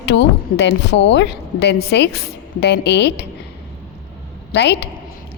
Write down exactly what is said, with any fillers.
two, then four, then six, then eight, right?